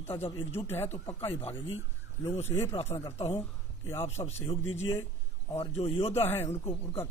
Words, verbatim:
जब एकजुट है तो पक्का ही भागेगी। लोगों से यही प्रार्थना करता हूं कि आप सब सहयोग दीजिए और जो योद्धा हैं उनको उनका